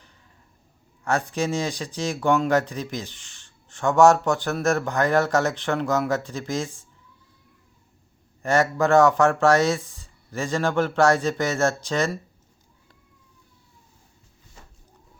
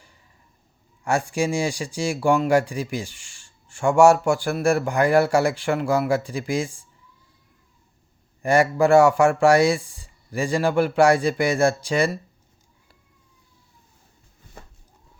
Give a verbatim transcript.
আজকে নিয়ে এসেছি গঙ্গা থ্রি পিস, সবার পছন্দের viral collection Ganga three piece. একবারে অফার প্রাইস, রিজনেবল প্রাইসে পেয়ে যাচ্ছেন।